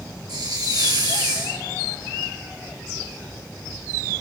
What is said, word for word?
(no speech)